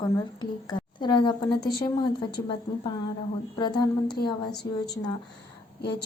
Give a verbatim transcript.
आयकॉनवर क्लिक करा. तर आज आपण अतिशय महत्त्वाची बातमी पाहणार आहोत. प्रधानमंत्री आवास योजना याची